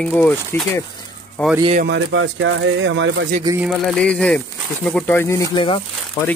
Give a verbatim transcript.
Mangoes, ठीक है। और ये हमारे पास क्या है, हमारे पास ये ग्रीन वाला लेज है, इसमें कोई टॉय नहीं निकलेगा। और